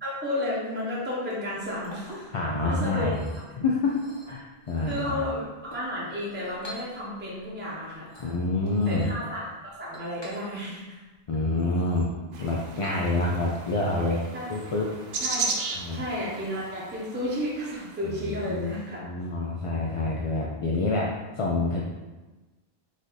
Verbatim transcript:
ถ้าพูดเลยมันก็ต้องเป็นการสั่งอ่าสรุปคือเราทำอาหารเองแต่เราไม่ได้ทำเป็นทุกอย่างค่ะแต่ถ้าสั่งเราสั่งอะไรก็ได้อืมแบบง่ายเลยนะครับเลือกเอาเลยปึ๊บใช่ใช่อยากกินเราอยากกินซูชิก็สั่งซูชิอะไรเลยนะคะอ๋อใช่ใช่แบบเดี๋ยวนี้แบบส่ง